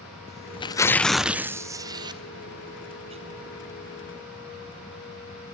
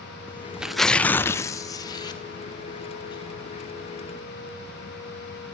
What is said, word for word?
(no speech)